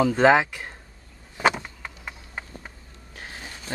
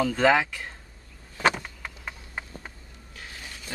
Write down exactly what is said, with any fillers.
on black.